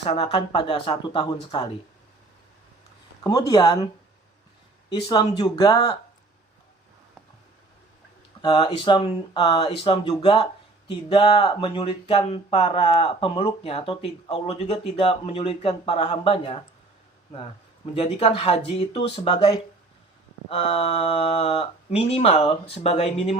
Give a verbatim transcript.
dilaksanakan pada satu tahun sekali. Kemudian Islam juga uh, Islam uh, Islam juga tidak menyulitkan para pemeluknya, atau Allah juga tidak menyulitkan para hambanya. Nah, menjadikan haji itu sebagai uh, minimal, sebagai minimal